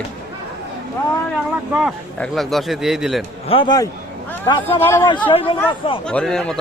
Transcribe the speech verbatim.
এক লাখ দশ এক লাখ দশে দিয়ে দিলেন। হ্যাঁ ভাই, বাচ্চা ভালো ভাই, সেই বল বাচ্চা হরিণের মতো।